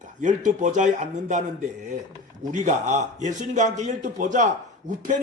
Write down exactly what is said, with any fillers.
열두 보좌에 앉는다는데 우리가 예수님과 함께 열두 보좌 우편에